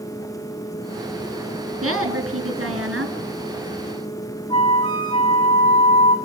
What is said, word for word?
Okay, berarti kita ya nak.